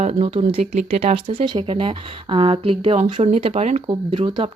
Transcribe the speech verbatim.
নতুন যে click data আসতেছে সেখানে ক্লিক ডে অংশ নিতে পারেন। খুব দ্রুত